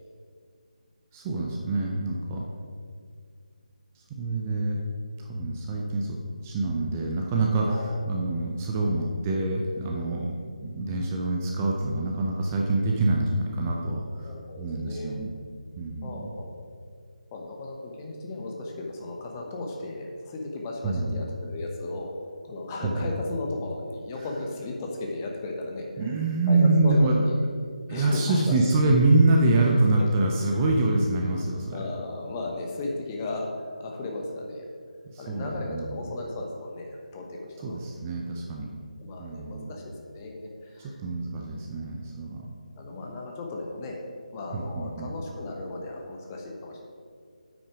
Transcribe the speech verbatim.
そうなんですよね。なんか、それで、多分最近そっちなんで、なかなか、あの、それを持って、あの、電車用に使うっていうのがなかなか最近できないんじゃないかなとは思うんですよ。うん。はあはあ。まあ、なかなか現実的には難しいけど、その傘通して、水滴バシバシってやってくれるやつを、この改札のところに横にスリットつけてやってくれたらね、うー改札ん、でも、通る時にいや、意識ししにそれみんなでやるとなったらすごい行列になりますよ、それ。ああ、まあね、水滴が溢れますかね。あれ、流れがちょっとそうなんですよ。遅なりそうですもんね、通っていく人そうの。ですね、確かに。まあね、難うん。しいですよね。ちょっと難しいですね、それは。あの、まあ、なんかちょっとでもね、まあ、あの、ふんふんふん。楽しくなるまでは難しいかもしれ